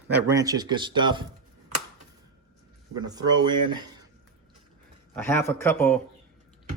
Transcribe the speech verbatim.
That wrench is good stuff. We're gonna throw in a half a cup of